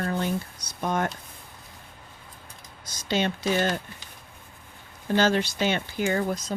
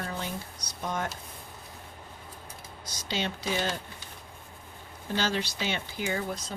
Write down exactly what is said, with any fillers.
journaling spot. Stamped it. Another stamp here with some